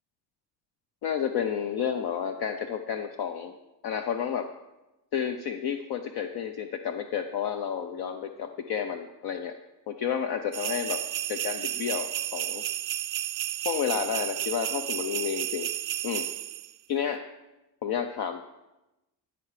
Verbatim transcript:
น่าจะเป็นเรื่องแบบว่าการกระทบกันของอนาคตบ้างแบบคือสิ่งที่ควรจะเกิดขึ้นจริงๆแต่กลับไม่เกิดเพราะว่าเราย้อนไปกลับไปแก้มันอะไรเงี้ยผมคิดว่ามันอาจจะทำให้แบบเกิดการบิดเบี้ยวของช่วงเวลาได้นะคิดว่าถ้าสมมติมันมีจริงๆอืมทีเนี้ยผมอยากถาม